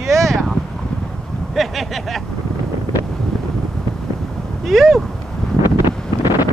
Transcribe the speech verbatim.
Yeah! You!